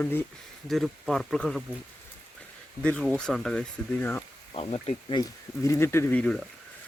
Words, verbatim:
ഇതൊരു purple colour പൂവും, ഇതൊരു റോസാണ് കേട്ടോ ഗൈസ്. ഇത് ഞാൻ വന്നിട്ട് വിരിഞ്ഞിട്ടൊരു വീഡിയോ ഇടാം.